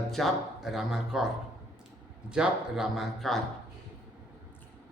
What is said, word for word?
জাপ রামাকর, জাপ রামাকার।